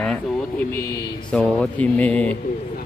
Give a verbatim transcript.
โสทิเมโสทิเม